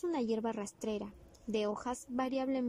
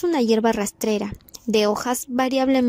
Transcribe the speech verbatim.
una hierba rastrera, de hojas variablemente